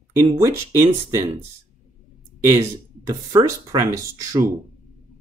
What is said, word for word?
In which instance is the first premise true